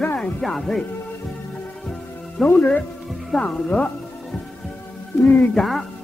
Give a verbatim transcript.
然下垂。总之，上者鱼掌